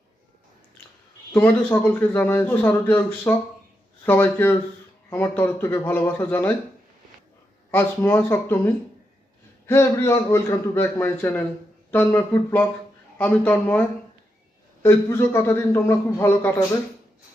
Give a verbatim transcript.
তোমাদের সকলকে জানাই শারদীয় উৎসব, সবাইকে আমার তরফ থেকে ভালোবাসা জানাই। আজ মহাসপ্তমী। হে everyone, welcome to back my channel Tanmoy food blog. আমি তন্ময়। এই পুজো কাটা দিন তোমরা খুব ভালো কাটাবে।